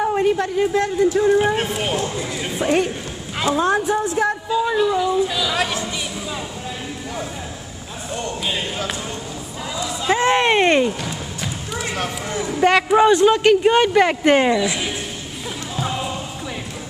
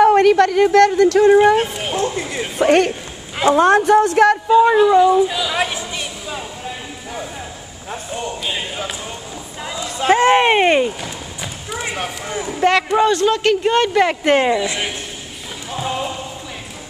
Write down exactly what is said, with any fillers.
Oh, anybody do better than two in a row? He, Alonzo's got four in a row. Hey! Back row's looking good back there.